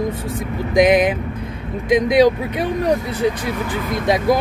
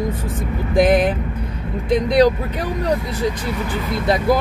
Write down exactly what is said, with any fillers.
Se puder, entendeu? Porque o meu objetivo de vida agora